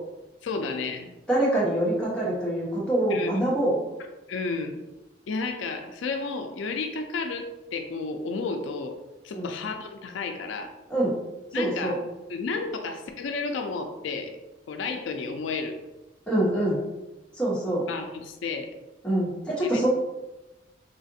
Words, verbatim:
そうだね。誰かに寄りかかるということをうん。学ぼうん。いや、なんか、それも寄りかかるってこう思うと、ちょう。っとハードル高いから、うん。うん、そうなんか、そなんとかしてくれるかもって、こうライトに思えるう。うんうん。そうそパートして、う。うん。じゃあちょっとそ、